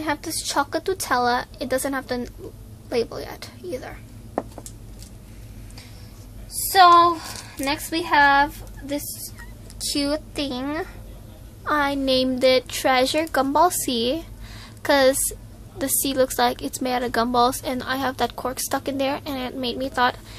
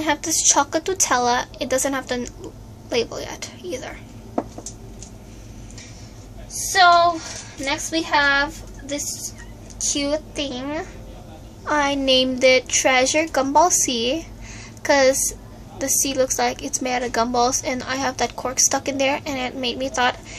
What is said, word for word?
I have this chocolate Nutella. It doesn't have the label yet either. So next we have this cute thing. I named it Treasure Gumball C because the C looks like it's made out of gumballs, and I have that cork stuck in there, and it made me thought